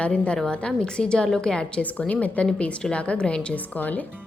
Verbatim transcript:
ఆరిన తర్వాత మిక్సీ జార్లోకి యాడ్ చేసుకొని మెత్తని పేస్ట్ లాగా గ్రైండ్ చేసుకోవాలి.